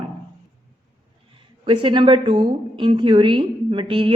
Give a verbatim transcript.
Question number two. In theory, material